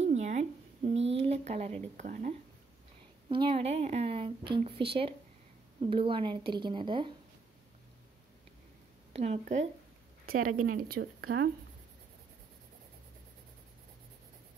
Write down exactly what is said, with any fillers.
ഞാൻ നീല കളർ എടുക്കുകയാണ്. ഞാൻ ഇവിടെ കിങ്ഫിഷർ ബ്ലൂ ആണ് എടുത്തിരിക്കുന്നത്. അപ്പോൾ നമുക്ക് ചിറകിനടിച്ചു വെക്കാം.